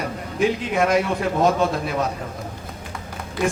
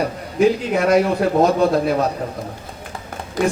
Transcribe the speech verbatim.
दिल की गहराइयों से बहुत बहुत धन्यवाद करता हूँ।